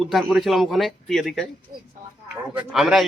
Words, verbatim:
উদ্ধার করেছিলাম ওখানে তুই এদিকে আমরা